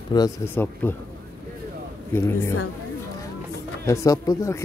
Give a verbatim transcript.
Biraz hesaplı görünüyor. Hesaplı. Hesaplı derken